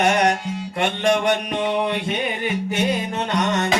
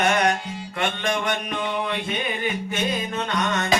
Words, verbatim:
ಕಲ್ಲವನ್ನು ಹೇರಿದ್ದೇನು ನಾನು